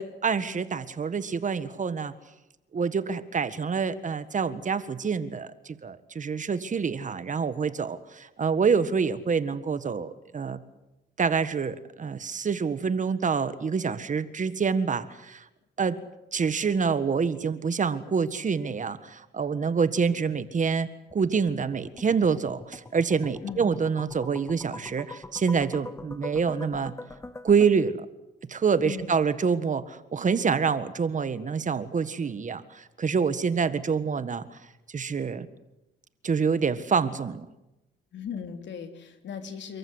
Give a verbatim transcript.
按时打球的习惯以后呢，我就改改成了呃，在我们家附近的这个就是社区里哈，然后我会走，呃，我有时候也会能够走，呃，大概是呃四十五分钟到一个小时之间吧，呃，只是呢，我已经不像过去那样，呃，我能够坚持每天固定的每天都走，而且每天我都能走过一个小时，现在就没有那么规律了。特别是到了周末，我很想让我周末也能像我过去一样，可是我现在的周末呢，就是就是有点放纵了。嗯，对，那其实